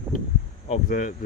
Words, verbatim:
of the, the